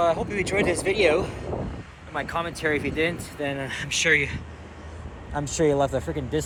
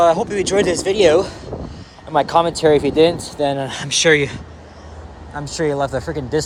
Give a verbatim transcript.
I hope you enjoyed this video and my commentary. If you didn't, then I'm sure you I'm sure you left a freaking dis